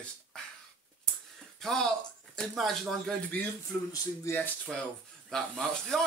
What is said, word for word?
Can't imagine I'm going to be influencing the S twelve that much. The